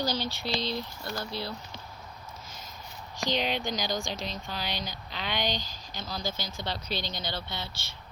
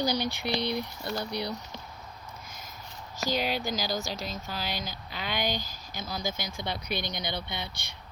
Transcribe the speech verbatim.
Lemon tree, I love you. Here the nettles are doing fine. I am on the fence about creating a nettle patch.